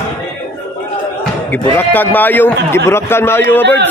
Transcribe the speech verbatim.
Giburakag maayo, giburaktan maayo mga birds.